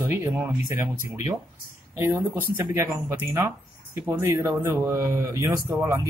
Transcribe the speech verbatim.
Story இதெல்லாம் நம்ம ஈஸியாக ஞாபகம் வச்சுக்க முடியும். இது வந்து கொஸ்டின்ஸ் எப்படி கேட்கலாம்னு பார்த்தீங்கன்னா, இப்போ வந்து இதில் வந்து யுனெஸ்கோவால் அங்கீ